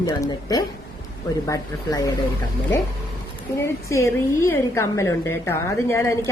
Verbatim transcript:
പിന്നെ വന്നിട്ട് ഒരു ബട്ടർഫ്ലൈയുടെ ഒരു കമ്മല്, പിന്നെ ഒരു ചെറിയൊരു കമ്മലുണ്ട് കേട്ടോ. അത് ഞാൻ എനിക്ക്